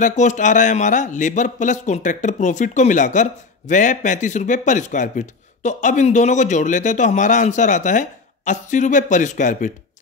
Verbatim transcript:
Cost आ रहा है हमारा लेबर प्लस कॉन्ट्रैक्टर प्रॉफिट को मिलाकर, वह है पैंतीस रुपये पर स्क्वायर फीट। तो अब इन दोनों को जोड़ लेते हैं तो हमारा आंसर आता है अस्सी रुपये पर स्क्वायर फीट।